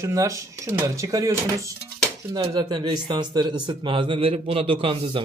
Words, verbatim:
Şunlar, şunları çıkarıyorsunuz. Şunlar zaten rezistansları, ısıtma hazineleri. Buna dokandığı zaman